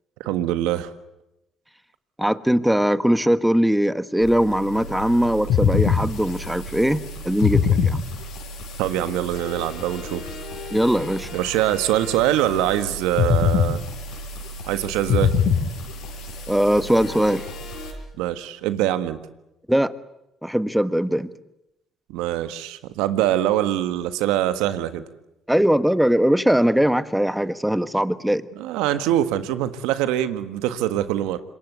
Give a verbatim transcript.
الحمد لله. قعدت انت كل شويه تقول لي اسئله ومعلومات عامه واكسب اي حد ومش عارف ايه، اديني جيت لك يعني. طب يا عم يلا بينا نلعب بقى ونشوف. يلا يا باشا. ماشي، سؤال سؤال ولا عايز آه... عايز ماشي ازاي؟ آه سؤال سؤال. ماشي ابدأ يا عم انت. لا، ما احبش ابدا، ابدا انت. ماشي هبدأ الأول، أسئلة سهلة كده. ايوه درجه يا باشا، انا جاي معاك في اي حاجه سهله صعب تلاقي. آه هنشوف هنشوف، ما انت في الآخر ايه بتخسر ده كل مرة.